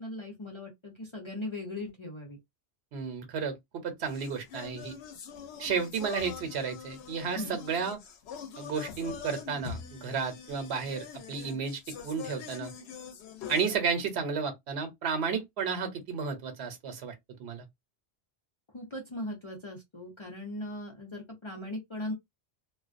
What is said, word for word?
Personal life मला वाटतं, की सगळ्यांनी वेगळी ठेवावी. हं, खरं खूपच चांगली गोष्ट आहे ही. शेवटी मला हेच विचारायचं आहे, की ह्या सगळ्या अ, गोष्टी करताना घरात किंवा बाहेर आपली इमेज टिकवून ठेवताना आणि सगळ्यांशी चांगलं वागताना प्रामाणिकपणा हा किती महत्त्वाचा असतो असं वाटतं तुम्हाला? खूपच महत्वाचा असतो कारण अ, जर का प्रामाणिकपणा